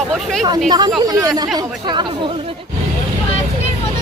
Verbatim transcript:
অবশ্যই নেক্সট কখনো আসলে অবশ্যই খাবো।